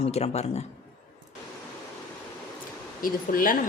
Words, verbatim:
காமிக்கிறேன் பாருங்கள். இது ஃபுல்லாக நம்ம